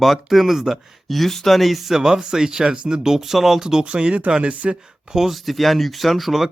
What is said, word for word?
baktığımızda yüz tane hisse varsa içerisinde doksan altı doksan yedi tanesi pozitif, yani yükselmiş olarak